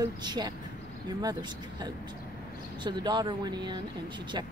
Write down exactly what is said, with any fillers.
Go check your mother's coat. So the daughter went in and she checked